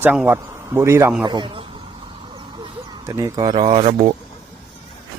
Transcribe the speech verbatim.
จังหวัดบุรีรัมย์ครับผมตอนนี้ก็รอระบุ